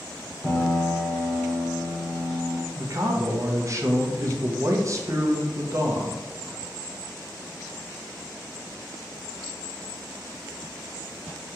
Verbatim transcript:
The combo I have shown is the white spirit of the dawn.